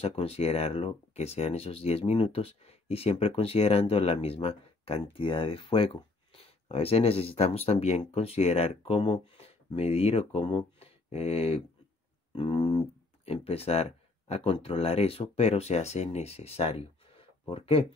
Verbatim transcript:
a considerarlo que sean esos diez minutos y siempre considerando la misma cantidad de fuego. A veces necesitamos también considerar cómo medir o cómo eh, mm, empezar a controlar eso, pero se hace necesario. ¿Por qué?